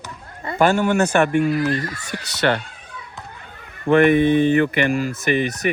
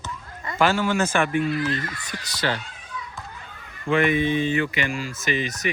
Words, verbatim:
Paano mo nasabing may six siya? Why you can say six?